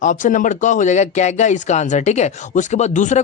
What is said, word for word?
Option number क हो जाएगा कैगा इसका आंसर, ठीक है। उसके बाद दूसरा